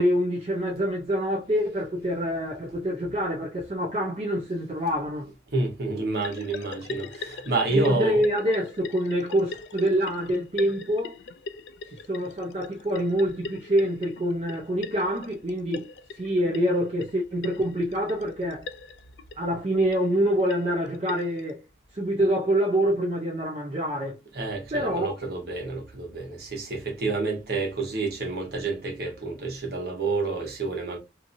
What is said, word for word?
undici e mezza, mezzanotte per poter, per poter giocare, perché sennò campi non se ne trovavano. Mm, mm, immagino, immagino. Ma io... Mentre adesso con il corso della, del tempo si sono saltati fuori molti più centri con, con i campi, quindi sì, è vero che è sempre complicato perché alla fine ognuno vuole andare a giocare subito dopo il lavoro prima di andare a mangiare. Eh, credo, Però... lo credo bene, lo credo bene. Sì, sì, effettivamente è così, c'è molta gente che appunto esce dal lavoro e si vuole ma-